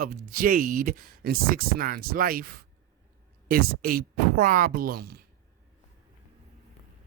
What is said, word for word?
of Jade in six nine's life is a problem.